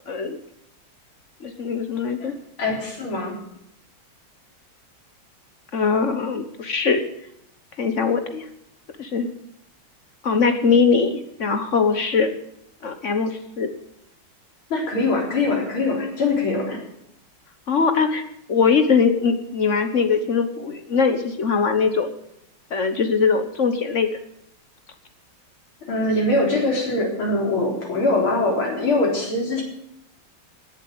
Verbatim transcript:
呃，就是那个什么来着 ？X 吗？嗯，不是，看一下我的呀，我的是哦 Mac Mini， 然后是呃 M 四。那可以玩，可以玩，可以玩，真的可以玩。哦，哎，我一直很你你玩那个《星露谷雨》，那你是喜欢玩那种呃，就是这种种田类的？嗯，也没有，这个是嗯我朋友拉我玩的，因为我其实之前